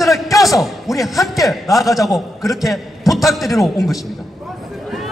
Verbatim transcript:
껴서 우리 함께 나아가자고 그렇게 부탁드리러 온 것입니다.